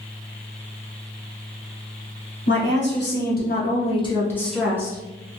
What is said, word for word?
My answer seemed not only to have distressed,